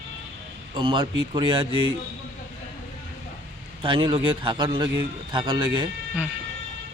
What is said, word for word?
মারপিট করিয়া যে তাইনি লগে থাকার লগে থাকার লগে